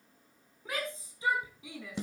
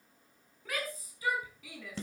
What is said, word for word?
Mister Penis.